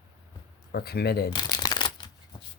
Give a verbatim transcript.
We're committed.